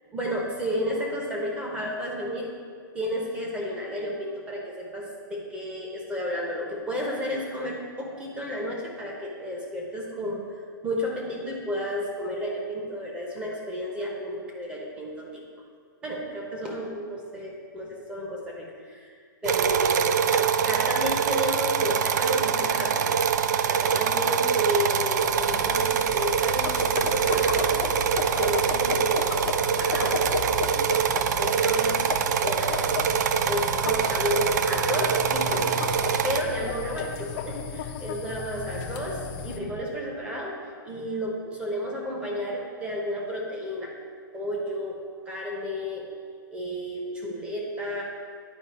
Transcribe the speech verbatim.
Bueno, si vienes a Costa Rica, ojalá puedas venir, tienes que desayunar gallo pinto para que sepas de qué estoy hablando. Lo que puedes hacer es comer poquito en la noche para que te despiertes con mucho apetito y puedas comer gallo pinto, de verdad, es una experiencia única de gallo pinto típico. Bueno, creo que solo, no sé, no sé si solo en Costa Rica, pero acá también tenemos y lo solemos acompañar de alguna proteína, pollo, carne, eh, chuleta,